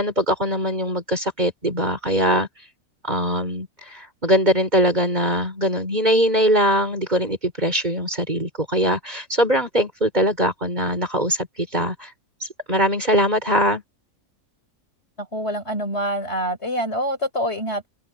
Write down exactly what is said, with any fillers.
Ano 'pag ako naman yung magkasakit, 'di ba? Kaya, um, maganda rin talaga na gano'n, hinay-hinay lang, 'di ko rin ipe-pressure yung sarili ko. Kaya sobrang thankful talaga ako na nakausap kita. Sa maraming salamat ha. Naku, walang anuman at ayan, oo, totoo ingat